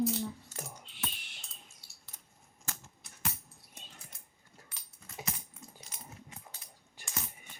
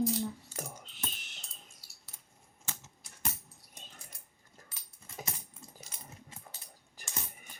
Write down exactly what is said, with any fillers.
uno, dos.